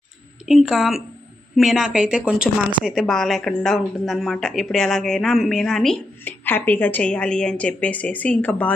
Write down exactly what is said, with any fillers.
ఇంకా మీనాకైతే కొంచెం మనసు అయితే బాగాలేకుండా ఉంటుందన్నమాట. ఇప్పుడు ఎలాగైనా మీనాని హ్యాపీగా చేయాలి అని చెప్పేసేసి ఇంకా బాల్